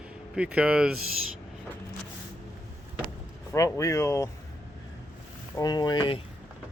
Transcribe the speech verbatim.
because front wheel only